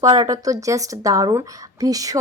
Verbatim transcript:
পরোটা তো জাস্ট দারুণ, ভীষণ